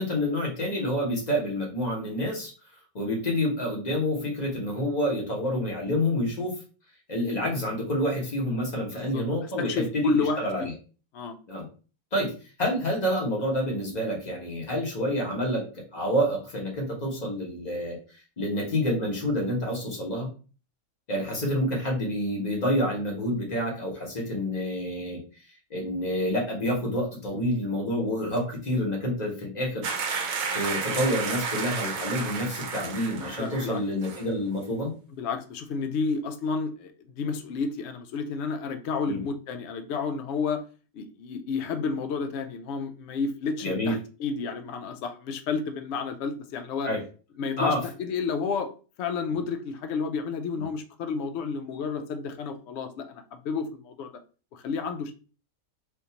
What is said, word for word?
من النوع التاني اللي هو بيستقبل مجموعة من الناس، وبيبتدي يبقى قدّامه فكرة إن هو يطوّرهم ويعلّمهم ويشوف ال العجز عند كل واحد فيهم مثلًا في أنهي بالضبط، نقطة أستكشف ويبتدي كل واحد يشتغل عليها. فيهم، آه. آه. طيب هل هل ده بقى الموضوع ده بالنسبة لك يعني هل شوية عمل لك عوائق في إنّك أنت توصل لل للنتيجة المنشودة اللي أنت عاوز توصل لها؟ يعني حسّيت إن ممكن حد بي بيضيّع المجهود بتاعك أو حسّيت إن إن لأ، بياخد وقت طويل الموضوع وإرهاق كتير إنّك أنت في الآخر ت تطوّر الناس كلّها وتعلّمهم نفس التعليم عشان لأ توصل بالعكس. للنتيجة المطلوبة؟ بالعكس، باشوف إن دي أصلًا آآ دي مسؤوليتي أنا، مسؤوليتي إن أنا أرجّعه إمم. للmood تاني، أرجّعه إن هو ي ي يحب الموضوع ده تاني، إن هو ما يفلتش من جميل. تحت إيدي يعني بمعنى أصح، مش فَلْت بالمعنى الفَلْت، بس يعني اللي هو أيوه. ما يطلعش من آه. تحت إيدي إلا وهو فعلًا مُدرك للحاجة اللي هو بيعملها دي، وإن هو مش مختار الموضوع لمجرد سَد خانة وخلاص، لأ أنا أحبّبه في الموضوع ده، واخلّيه عنده ش